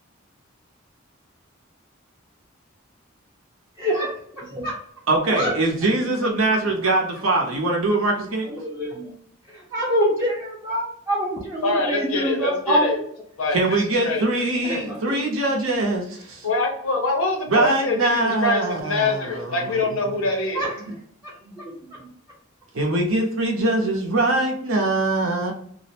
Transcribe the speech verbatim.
Okay, is Jesus of Nazareth God the Father? You want to do it, Marcus King? I don't care, bro. I don't care. All right, let's get it. Let's get it. Like, can we get three, three judges? Well, I, what, what was the right now? Christ of Nazareth. Like we don't know who that is. Can we get three judges right now?